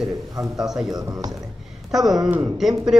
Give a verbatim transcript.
るハンター採用だと思うんですよね。多分テンプレ